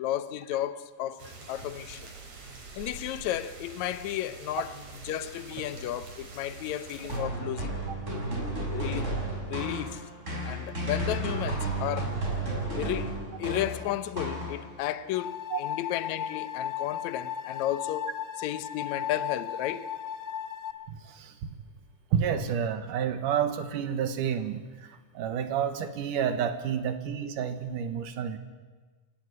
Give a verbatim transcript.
lost the jobs of automation. In the future, it might be not just be a job, it might be a feeling of losing re- relief. And when the humans are irre- irresponsible, it active independently and confident and also says the mental health, right? Yes, uh, I also feel the same. Uh, like also key, uh, the key, the key is I think the emotional